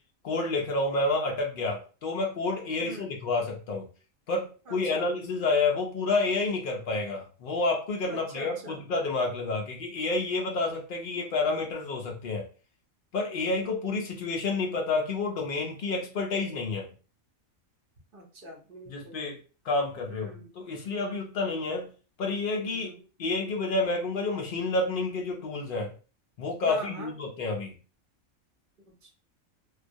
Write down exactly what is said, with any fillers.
Code लिख रहा हूं, मैं वहां अटक गया तो मैं कोड एआई से लिखवा सकता हूं, पर कोई अच्छा एनालिसिस आया है वो पूरा एआई नहीं कर पाएगा, वो आपको ही करना अच्छा पड़ेगा अच्छा खुद का दिमाग लगा के कि एआई ये बता सकता है कि ये पैरामीटर्स हो सकते हैं, पर एआई को पूरी सिचुएशन नहीं पता कि वो डोमेन की एक्सपर्टाइज नहीं है अच्छा जिस बिल्कुल। पे काम कर रहे हो, हम्म तो इसलिए अभी उतना नहीं है। पर ये है कि हम्म एआई के बजाय मैं कहूंगा जो मशीन लर्निंग के जो टूल्स हैं वो हाँ काफी हाँ यूज होते हैं अभी। अच्छा